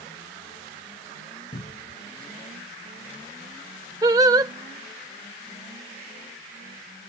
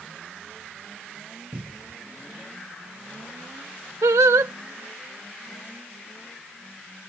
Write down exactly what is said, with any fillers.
(no speech)